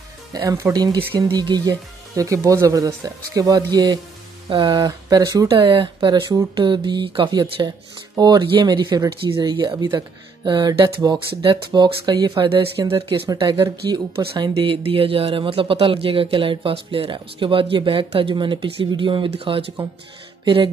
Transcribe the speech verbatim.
M fourteen की skin दी गई है जो कि बहुत ज़बरदस्त है। उसके बाद ये पैराशूट आया है, पैराशूट भी काफ़ी अच्छा है। और ये मेरी फेवरेट चीज़ रही है अभी तक, डेथ बॉक्स। डेथ बॉक्स का ये फ़ायदा है इसके अंदर कि इसमें टाइगर की ऊपर साइन दे दिया जा रहा है, मतलब पता लग जाएगा कि लाइट पास प्लेयर है। उसके बाद ये बैग था जो मैंने पिछली वीडियो में भी दिखा चुका हूँ। फिर एक